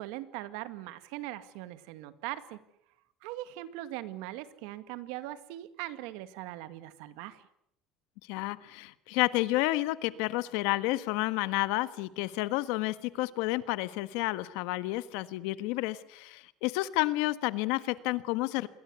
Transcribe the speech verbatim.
suelen tardar más generaciones en notarse. Hay ejemplos de animales que han cambiado así al regresar a la vida salvaje. Ya, fíjate, yo he oído que perros ferales forman manadas y que cerdos domésticos pueden parecerse a los jabalíes tras vivir libres. ¿Estos cambios también afectan cómo se